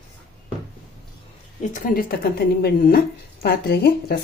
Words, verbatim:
ಹೆಚ್ಕೊಂಡಿರ್ತಕ್ಕಂಥ ನಿಂಬೆಹಣ್ಣನ್ನ ಪಾತ್ರೆಗೆ ರಸ